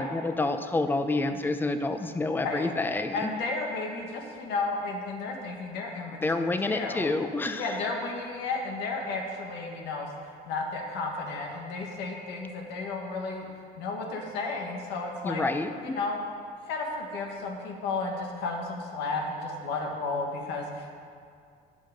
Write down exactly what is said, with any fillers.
that adults hold all the answers and adults know Right, everything. and they're maybe just, you know, in in their thinking, they're They're immature winging it too. too. Yeah, they're winging it, and they're actually, you know, s not that confident, and they say things that they don't really know what they're saying, so it's You're like, right. you know, you gotta forgive some people and just cut 'em some slack and just let it roll because